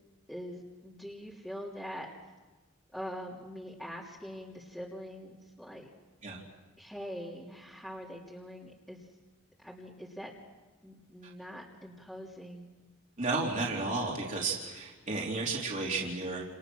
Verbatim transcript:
is, do you feel that uh, me asking the siblings, like, hey, how are they doing? Is, I mean, is that n- not imposing No, not at all, because in in your situation, you're